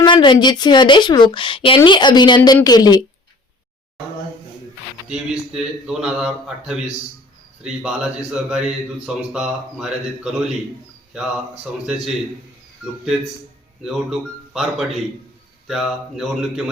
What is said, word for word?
रणजितसिंह देशमुख यांनी अभिनंदन केले। तेवीस ते दोन हजार अठ्ठावीस श्री बालाजी सहकारी दूध संस्था मर्यादित कनोली या संस्थेची नुकतेच निवडणूक पार पडली। त्या निवडणुकीमध्ये